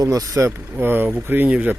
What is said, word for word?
У нас все в Україні вже